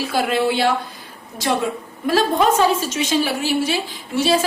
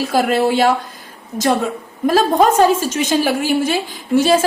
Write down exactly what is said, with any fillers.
कर रहे हो या झगड़, मतलब बहुत सारी सिचुएशन लग रही है मुझे मुझे ऐसा